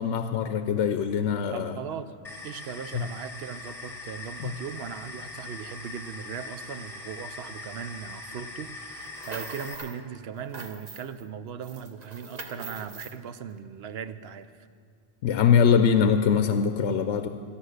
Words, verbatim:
معاه في مرة كده يقول طب لنا. خلاص، قشطة يا باشا، أنا معاك كده. نظبط نظبط يوم، وأنا عندي واحد صاحبي بيحب جدا الراب أصلا، وهو صاحبه كمان عفروتو. فلو كده ممكن ننزل كمان ونتكلم في الموضوع ده، هما هيبقوا فاهمين أكتر. أنا بحب أصلا الأغاني، أنت عارف. يا عم يلا بينا، ممكن مثلا بكرة ولا بعده.